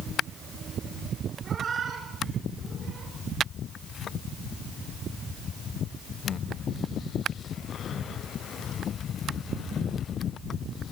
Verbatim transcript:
(no speech)